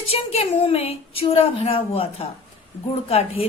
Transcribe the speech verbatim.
सचिन के मुंह में चूरा भरा हुआ था, गुड़ का ढेर